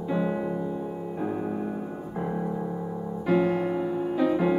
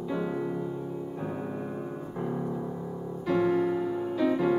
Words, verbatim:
(no speech)